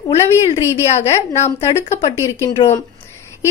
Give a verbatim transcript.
உளவியல் ரீதியாக நாம் தடுக்கப்பட்டிருக்கின்றோம்.